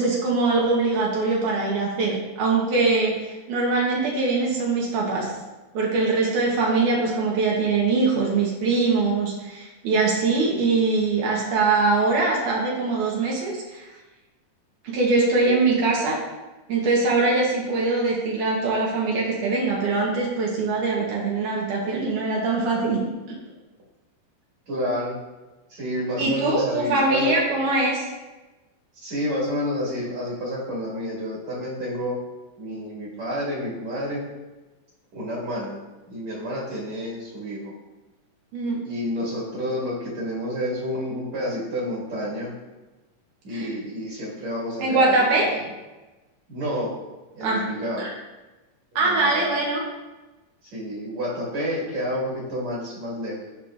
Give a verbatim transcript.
es como algo obligatorio para ir a hacer, aunque normalmente que vienen son mis papás, porque el resto de familia pues como que ya tienen hijos, mis primos y así, y hasta ahora, hasta hace como dos meses que yo estoy en mi casa, entonces ahora ya sí puedo decirle a toda la familia que se venga, pero antes pues iba de habitación en habitación y no era tan fácil. Claro, sí, más o ¿Y tú, menos tu así pasa. familia, cómo es? Sí, más o menos así, así pasa con la mía. Yo también tengo mi, mi padre, mi madre, una hermana, y mi hermana tiene su hijo. Mm. Y nosotros lo que tenemos es un, un pedacito de montaña y, y siempre vamos ¿En allá. Guatapé? No, en Ah, Envigado, en ah, vale, Envigado. bueno. Sí, Guatapé queda un poquito más, más lejos.